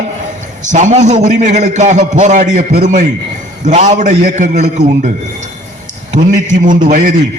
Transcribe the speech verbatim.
சமூக உரிமைகளுக்காக போராடிய பெருமை திராவிட இயக்கங்களுக்கு உண்டு. தொண்ணூத்தி மூன்று வயதில்